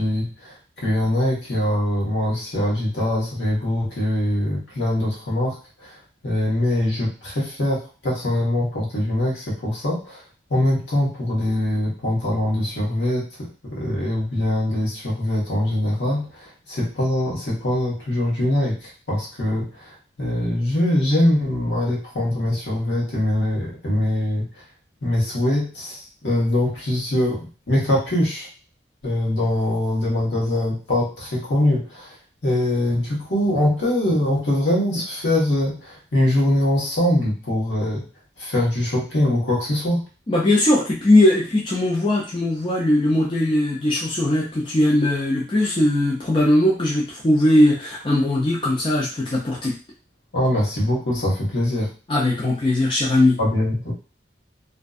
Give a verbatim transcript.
Puis qu'il y en a qui a, moi aussi Adidas, Reebok et plein d'autres marques. Euh, mais je préfère personnellement porter du Nike, c'est pour ça. En même temps, pour les pantalons de survêt euh, et ou bien les survêtements en général, c'est pas, c'est pas toujours du Nike parce que euh, je, j'aime aller prendre mes survêtements et mes, et mes, mes sweats euh, dans plusieurs, mes capuches euh, dans des magasins pas très connus. Et du coup, on peut, on peut vraiment se faire euh, une journée ensemble pour euh, faire du shopping ou quoi que ce soit. Bah bien sûr, et puis, euh, et puis tu m'envoies, tu m'envoies le, le modèle euh, des chaussures là que tu aimes euh, le plus. Euh, probablement que je vais trouver un bon deal, comme ça je peux te l'apporter. Ah, merci beaucoup, ça fait plaisir. Avec grand plaisir, cher ami. À bientôt.